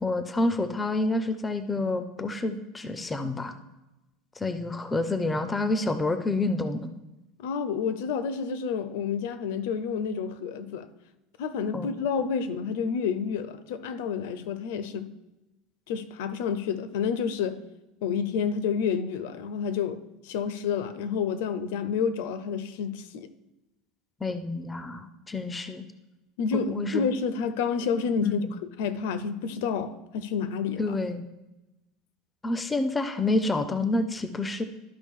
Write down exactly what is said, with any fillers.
我仓鼠它应该是在一个不是纸箱吧，在一个盒子里，然后它还有个小轮儿可以运动的。啊，我我知道，但是就是我们家反正就用那种盒子，它反正不知道为什么它就越狱了，就按道理来说它也是就是爬不上去的，反正就是某一天它就越狱了，然后它就消失了，然后我在我们家没有找到它的尸体。哎呀，真是你就会不会是？特别是它刚消失那天就嗯，很害怕，就是不知道它去哪里了。对。到现在还没找到，那岂不是